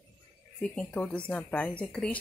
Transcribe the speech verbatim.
Fiquem todos na paz de Cristo.